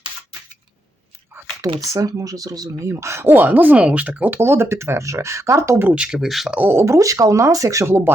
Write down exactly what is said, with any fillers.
Хто це? Може, зрозуміємо. О, ну знову ж таки, от колода підтверджує. Карта обручки вийшла. Обручка у нас, якщо глобально,